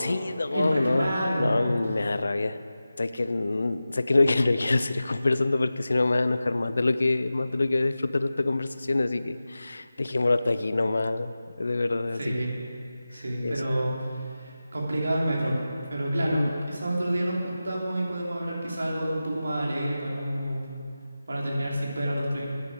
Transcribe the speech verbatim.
Sí, no, no, no, me da rabia. Sabes que, mm, sabes que lo que no quiero hacer es conversando porque si no me va a enojar más de lo que, más de lo que voy a disfrutar de esta conversación, así que dejémoslo hasta aquí nomás, de verdad, así que Sí, sí, eso. pero complicado el metro. Pero claro, quizá otro día nos juntamos y podemos hablar quizá algo puntual, eh, para no, para terminar siempre a las dos, tres.